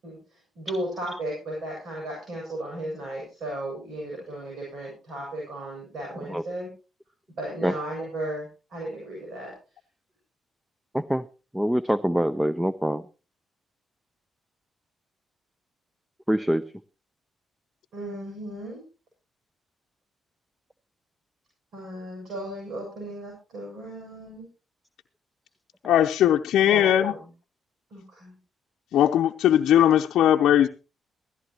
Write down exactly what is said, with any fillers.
dual topic, but that kind of got canceled on his night, so he ended up doing a different topic on that Oh, Wednesday. But okay. no, I never, I didn't agree to that. Okay. Well, we'll talk about it later. No problem. Appreciate you. Mm-hmm. Um, Joel, are you opening up the room? I sure can. Okay. Welcome to the Gentlemen's Club, ladies